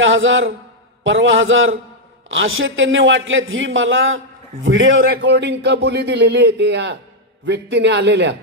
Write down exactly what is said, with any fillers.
हजार परवा हजार असे त्यांनी वाटलेत. ही मला व्हिडिओ रेकॉर्डिंग कबुली दिलेली आहे त्या व्यक्तीने आलेल्या.